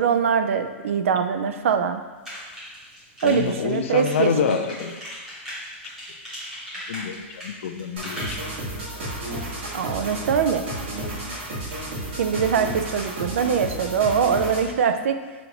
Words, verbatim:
onlar da iyi davranır falan. Öyle düşünüp es geçmek. Orası öyle. Kim bilir herkes çocukluğunda ne yaşadı. Oho, oralara gidersek